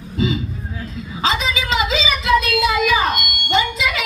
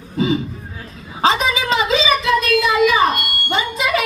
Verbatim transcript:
ಅದು ನಿಮ್ಮ ವೀರತ್ವದಿಂದ ಅಲ್ಲ, ವಂಚನೆ